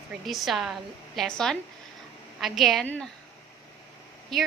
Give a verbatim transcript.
for this uh, lesson. Again,